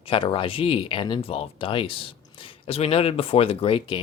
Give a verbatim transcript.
Chatterajee, and involved dice. As we noted before, the great game